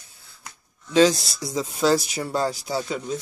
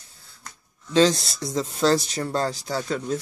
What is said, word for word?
This is the first chamber I started with.